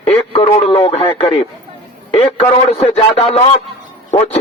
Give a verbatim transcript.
एक करोड़ लोग हैं, करीब एक करोड़ से ज्यादा लोग वो